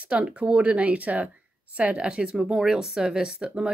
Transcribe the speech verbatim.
stunt coordinator said at his memorial service that the